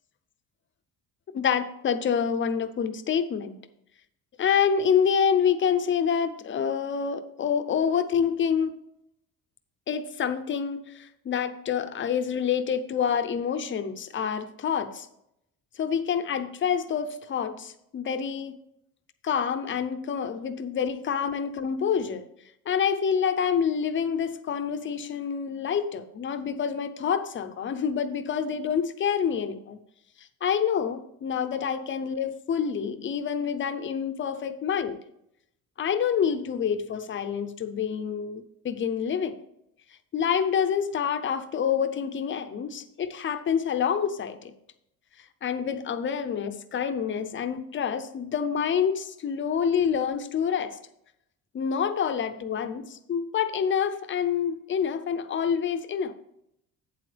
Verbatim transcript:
That's such a wonderful statement. And in the end, we can say that uh, o- overthinking, it's something that uh, is related to our emotions, our thoughts. So we can address those thoughts very calm and co- with very calm and composure. And I feel like I'm living this conversation lighter, not because my thoughts are gone, but because they don't scare me anymore. I know now that I can live fully even with an imperfect mind. I don't need to wait for silence to being, begin living. Life doesn't start after overthinking ends, it happens alongside it. And with awareness, kindness, and trust, the mind slowly learns to rest. Not all at once, but enough and enough and always enough.